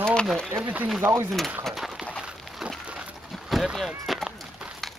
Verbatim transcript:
That everything is always in the cart.